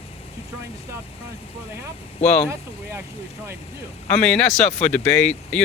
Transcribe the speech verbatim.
to trying to stop the crimes before they happen. Well, that's what we actually are trying to do. I mean, that's up for debate. You